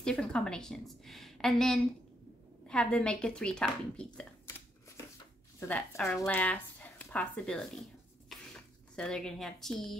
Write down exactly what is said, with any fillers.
different combinations. And then have them make a three topping pizza. So that's our last possibility. So they're going to have cheese.